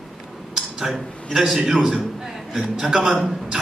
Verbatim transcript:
자, 이다희 씨 일로 오세요. 네. 네, 잠깐만.